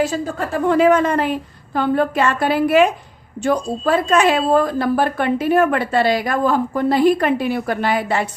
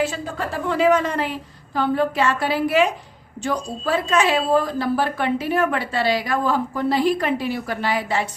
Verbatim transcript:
तो ख़त्म होने वाला नहीं, तो हम लोग क्या करेंगे, जो ऊपर का है वो नंबर कंटिन्यू बढ़ता रहेगा, वो हमको नहीं कंटिन्यू करना है। दैट्स